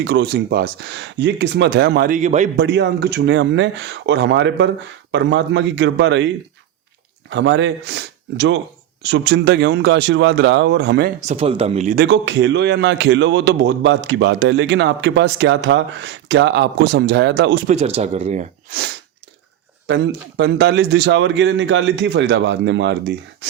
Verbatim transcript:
Crossing पास। ये किस्मत है हमारी कि भाई बढ़िया अंक चुने हमने और हमारे पर परमात्मा की कृपा रही, हमारे जो शुभचिंतक है उनका आशीर्वाद रहा और हमें सफलता मिली। देखो खेलो या ना खेलो वो तो बहुत बात की बात है, लेकिन आपके पास क्या था, क्या आपको समझाया था, उस पर चर्चा कर रहे हैं। पैंतालीस दिशावर के लिए निकाली थी, फरीदाबाद ने मार दी।